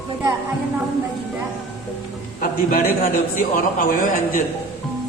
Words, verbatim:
Beda, ayo naon baginda. Abdi bade ngadopsi orok awewe anjeun.